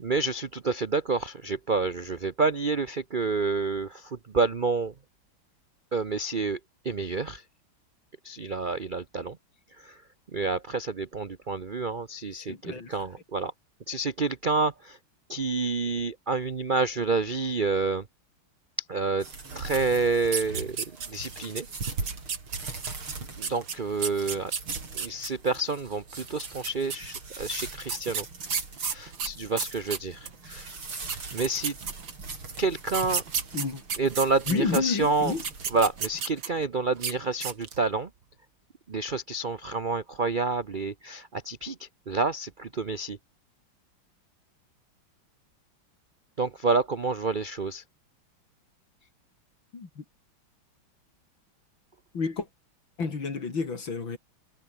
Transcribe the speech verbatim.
Mais je suis tout à fait d'accord. J'ai pas, je vais pas nier le fait que footballement, euh, Messi est meilleur. Il a, il a le talent. Mais après, ça dépend du point de vue. Hein. Si c'est quelqu'un, voilà. Si c'est quelqu'un qui a une image de la vie euh, euh, très disciplinée, donc euh, ces personnes vont plutôt se pencher chez Cristiano. Si tu vois ce que je veux dire. Mais si quelqu'un est dans l'admiration, voilà, mais si quelqu'un est dans l'admiration du talent, des choses qui sont vraiment incroyables et atypiques, là c'est plutôt Messi. Donc voilà comment je vois les choses. Oui, comme tu viens de le dire, c'est vrai.